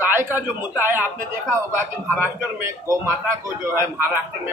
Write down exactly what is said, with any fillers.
गाय का जो मुद्दा है, आपने देखा होगा कि महाराष्ट्र में गौ माता को जो है महाराष्ट्र में